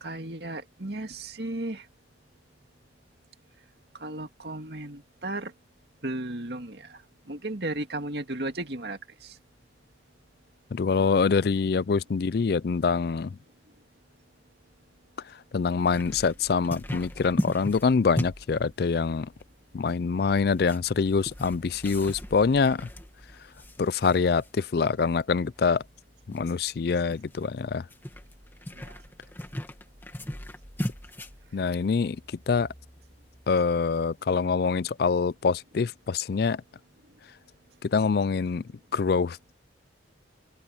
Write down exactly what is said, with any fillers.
Kayaknya sih kalau komentar belum ya. Mungkin dari kamunya dulu aja gimana, Chris? Aduh, kalau dari aku sendiri ya tentang tentang mindset sama pemikiran orang tuh kan banyak ya. Ada yang main-main, ada yang serius, ambisius. Pokoknya bervariatif lah, karena kan kita manusia gitu kan ya. Nah ini kita eh, kalau ngomongin soal positif, pastinya kita ngomongin growth